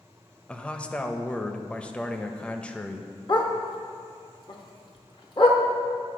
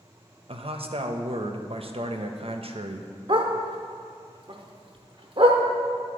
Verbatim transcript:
a hostile word by starting a contrary